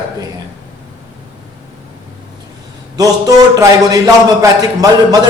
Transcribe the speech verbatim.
करते हैं। दोस्तों, ट्राइगोनेला होम्योपैथिक मदर